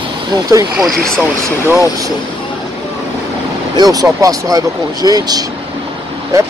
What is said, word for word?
não tem condição assim não, senhor. Eu só passo raiva com gente, é